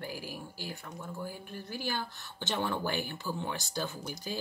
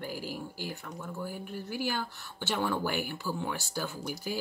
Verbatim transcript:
If I'm going to go ahead and do this video, which I want to wait and put more stuff with it.